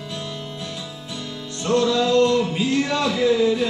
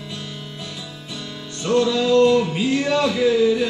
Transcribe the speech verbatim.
空を見上げれ